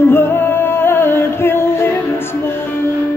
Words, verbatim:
world will live in smile.